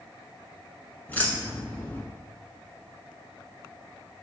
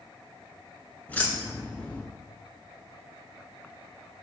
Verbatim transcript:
(no speech)